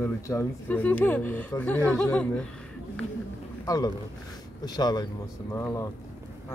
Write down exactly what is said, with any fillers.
Ricciaviste venire, cose del genere. Allora, lasciala in mossa, ma